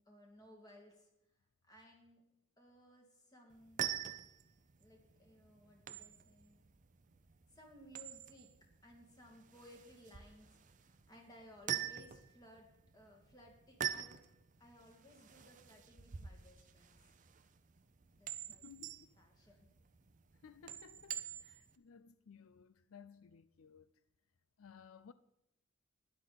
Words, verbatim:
uh, novels, and uh, some, like uh, what did I say? Some music and some poetry lines. And I always flirt, uh, flirting. I, I always do the flirting with my best friends. That's my passion. That's cute. That's really cute. Uh, what